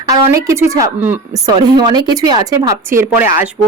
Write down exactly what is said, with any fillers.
আর অনেক কিছুই সরি অনেক কিছুই আছে, ভাবছি এরপরে আসবো।